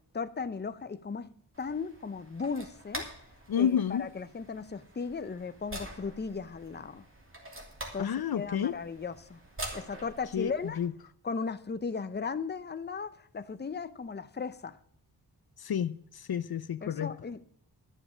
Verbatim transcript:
torta de mil hojas y como es tan como dulce, uh-huh. eh, para que la gente no se hostigue, le pongo frutillas al lado. Entonces ah, queda okay. maravilloso. Esa torta Qué chilena rico. Con unas frutillas grandes al lado. La frutilla es como la fresa. Sí, sí, sí, sí, correcto. Eso,